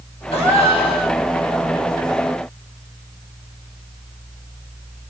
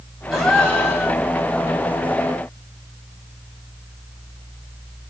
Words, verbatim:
(no speech)